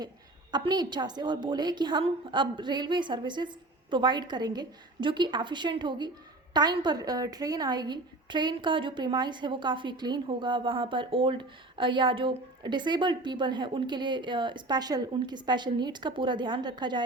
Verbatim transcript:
अपनी इच्छा से और बोले कि हम अब रेलवे सर्विसेज प्रोवाइड करेंगे जो कि एफिशिएंट होगी, टाइम पर ट्रेन आएगी, ट्रेन का जो प्रीमाइस है वो काफ़ी क्लीन होगा, वहाँ पर ओल्ड या जो डिसेबल्ड पीपल हैं उनके लिए स्पेशल उनकी स्पेशल नीड्स का पूरा ध्यान रखा जाए।